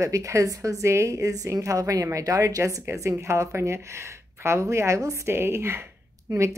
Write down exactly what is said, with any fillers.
But because Jose is in California, my daughter Jessica is in California, probably I will stay and make the